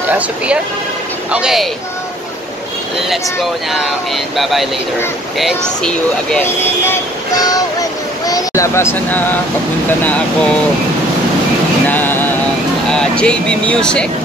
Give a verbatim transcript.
Yeah, Sophia? Okay. Let's go now and bye-bye later. Okay? See you again. Labasan na, papunta na ako ng uh, J B Music.